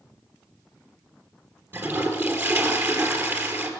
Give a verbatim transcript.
(no speech)